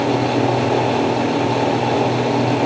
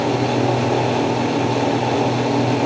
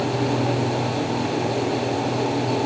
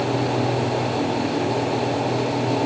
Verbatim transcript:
(no speech)